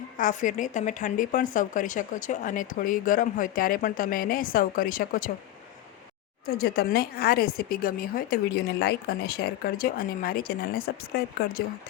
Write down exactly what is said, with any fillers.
આ ફીરને તમે ઠંડી પણ સર્વ કરી શકો છો અને થોડી ગરમ હોય ત્યારે પણ તમે એને સર્વ કરી શકો છો। તો જો તમને આ રેસીપી ગમી હોય તો વિડીયોને લાઇક અને શેર કરજો અને મારી ચેનલને સબસ્ક્રાઈબ કરજો।